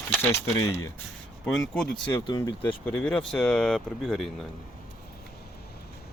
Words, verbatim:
І ця історія є. По ВІН-коду цей автомобіль теж перевірявся, пробіг оригінальний.